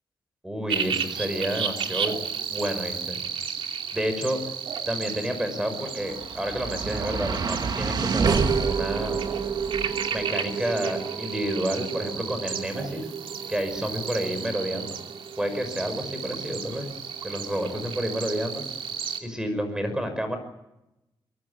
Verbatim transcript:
Uy, eso sería demasiado bueno, ¿viste? De hecho, también tenía pensado, porque ahora que lo mencionas, es verdad, los mapas tienen como una mecánica individual, por ejemplo, con el Nemesis, que hay zombies por ahí merodeando. Puede que sea algo así parecido, tal vez, que los robots estén por ahí merodeando. Y si los miras con la cámara,